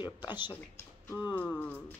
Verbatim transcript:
Şurup, aşağı. Hmm.